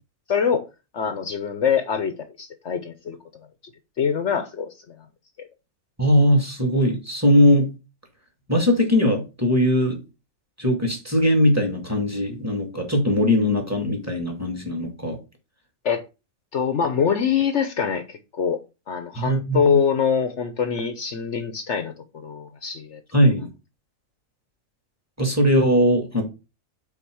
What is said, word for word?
それを、あの、自分で歩いたりして体験することができるっていうのが、すごいおすすめなんですけれああ、すごい。その、場所的にはどういう状況、湿原みたいな感じなのか、ちょっと森の中みたいな感じなのか。ど。えっと、まあ、森ですかね、結構。あの、半あ島の本当に森林地帯のところが知り合いとあ、はい。かな。それを、ま